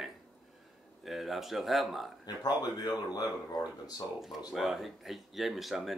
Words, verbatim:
And I still have mine. And probably the other eleven have already been sold, most likely. Well, he, he gave me some in